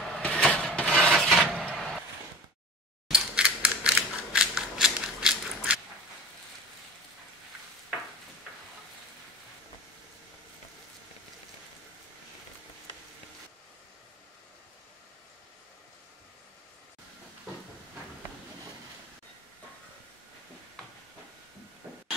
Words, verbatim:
(no speech)